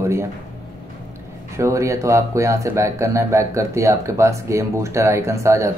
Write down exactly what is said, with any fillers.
हो रही है शो हो रही है तो आपको यहाँ से बैक करना है। बैक करते ही आपके पास गेम बूस्टर आइकन्स आ जाते हैं।